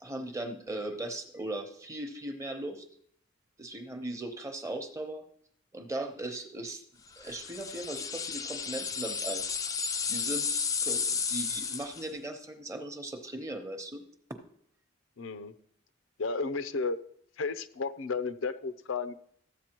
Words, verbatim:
haben die dann äh, best oder viel, viel mehr Luft. Deswegen haben die so krasse Ausdauer. Und da ist, ist, es spielen auf jeden Fall super viele Komponenten damit ein. Die sind, die machen ja den ganzen Tag nichts anderes als trainieren, weißt du? Mhm. Ja, irgendwelche Felsbrocken dann im Deckung tragen.